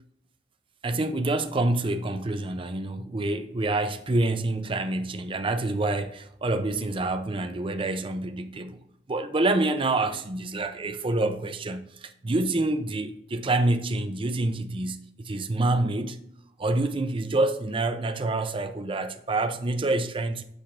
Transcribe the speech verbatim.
I think we just come to a conclusion that you know we we are experiencing climate change, and that is why all of these things are happening, and the weather is unpredictable. But but let me now ask you this, like a follow up question: Do you think the the climate change? Do you think it is it is man made, or do you think it's just a na- natural cycle that perhaps nature is trying to